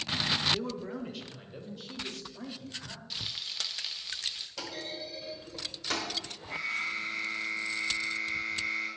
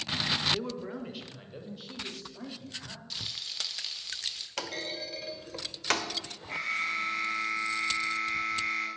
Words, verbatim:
They were brownish, kind of, and she was spanking hot.